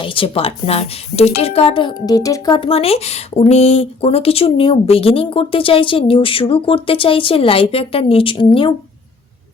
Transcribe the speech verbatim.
চাইছে পার্টনার। ডেটের কার্ড, ডেটের কার্ড মানে উনি কোনো কিছু নিউ বিগিনিং করতে চাইছে, নিউ শুরু করতে চাইছে, লাইফে একটা নিউ